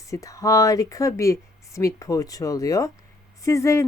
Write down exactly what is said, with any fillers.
Harika bir simit poğaça oluyor. Sizlerin